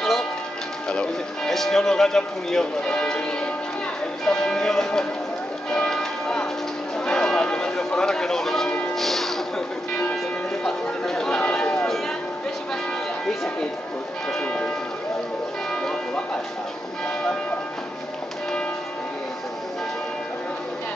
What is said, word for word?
Hello. El señor no gasta punido. Está punido. No, por ahora que no lo pensa che questo va a passare.